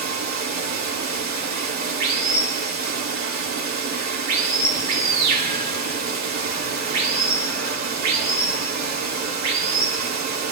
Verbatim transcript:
(no speech)